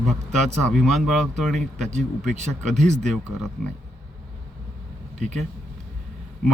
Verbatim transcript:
भक्ताचा अभिमान बाळगतो आणि त्याची उपेक्षा कधीच देव करत नाही. ठीक आहे.